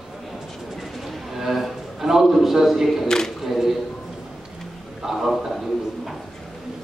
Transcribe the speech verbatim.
آه انا قلت الاستاذ ايه كان تعرفت عليه